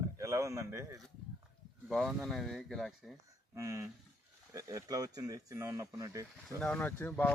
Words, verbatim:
ఎలా ఉందండి ఇది? బాగుందన్న ఇది గెలాక్సీ. ఎట్లా వచ్చింది చిన్న ఉన్నప్పటి నుండి? చిన్న ఉన్న వచ్చి బాగా